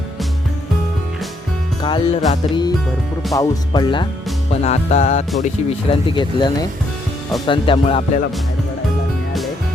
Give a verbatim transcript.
काल रात्री भरपूर पाऊस पडला, पण आता थोडीशी विश्रांती घेतल्याने पावसाने त्यामुळे आपल्याला बाहेर